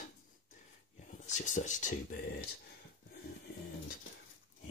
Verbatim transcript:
Yeah, that's just thirty-two bit, and